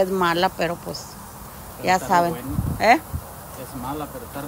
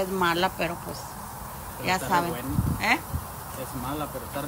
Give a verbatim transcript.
Es mala, pero pues ya saben. ¿Eh? Es mala, pero está